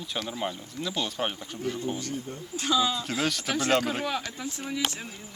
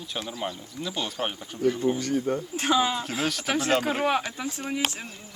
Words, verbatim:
Нічого, нормально. Не було справді так, щоб дуже холодно. Так, там, там ціла ніч